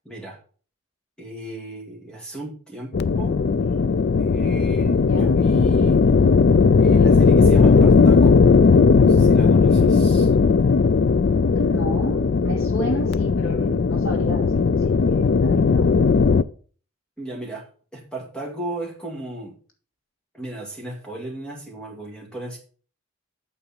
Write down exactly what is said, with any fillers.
Mira, eh, hace un tiempo, eh, yo ¿Ya? vi, eh, la serie que se llama Espartaco. No sé si la conoces. No, me suena, sí, pero no sabría así decir que la he visto. Ya, mira, Espartaco es como, mira, sin spoiler ni nada, así como algo bien por encima.